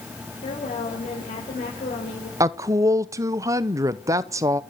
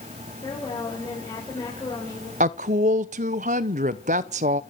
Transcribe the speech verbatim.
Farewell, and then add the macaroni. A cool two hundred, that's all.